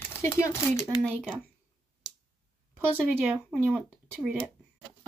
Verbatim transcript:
So if you want to read it, then there you go. Pause the video when you want to read it.